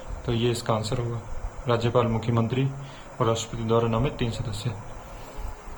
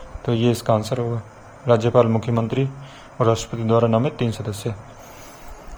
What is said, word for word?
तो ये इसका आंसर होगा। राज्यपाल, मुख्यमंत्री और राष्ट्रपति द्वारा नामित तीन सदस्य।